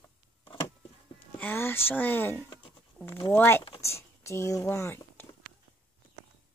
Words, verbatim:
Ashlyn, what do you want?